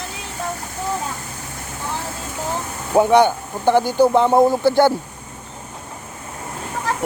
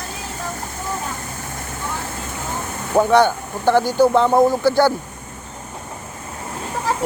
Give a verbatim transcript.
Huwag ka, punta ka dito, baka mahulog ka dyan. Dito kasi